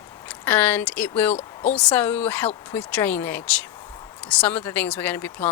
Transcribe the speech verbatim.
and it will also help with drainage. Some of the things we're going to be planting